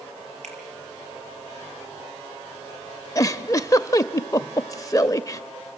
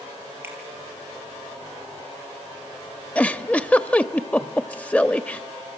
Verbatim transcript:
I know, silly.